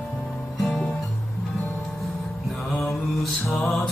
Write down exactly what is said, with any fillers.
너무 서